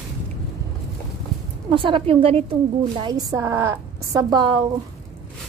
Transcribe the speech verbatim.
Masarap yung ganitong gulay sa sabaw,